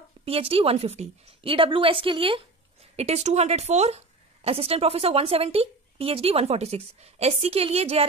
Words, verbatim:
PhD one fifty, EWS के लिए it is two hundred four, assistant professor one seventy, PhD one forty six, SC के लिए JR